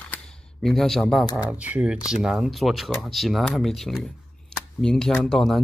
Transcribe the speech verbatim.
明天想办法去济南坐车，济南还没停运，明天到南